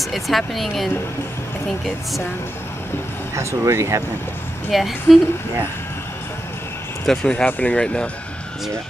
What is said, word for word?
It's happening, and I think it's... Um, has already happened. Yeah. Yeah. It's definitely happening right now. Yeah.